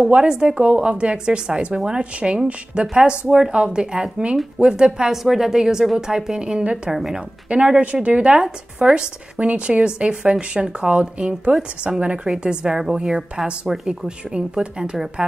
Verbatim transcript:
What is the goal of the exercise? We want to change the password of the admin with the password that the user will type in in the terminal. In order to do that, first we need to use a function called input. So I'm going to create this variable here, password equals to input, enter a password.